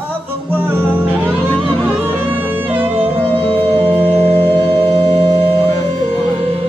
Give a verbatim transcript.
of the world.